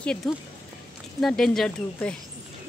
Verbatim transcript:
ये धूप कितना डेंजर धूप है।